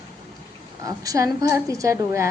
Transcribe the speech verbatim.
क्षणभर तिच्या डोळ्यात